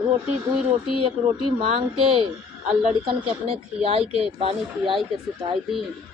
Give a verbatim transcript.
रोटी दुई रोटी एक रोटी मांग के और लड़कन के अपने खियाई के पानी पियाई के सुताई दी।